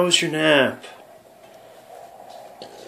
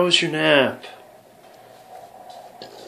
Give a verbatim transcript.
How was your nap?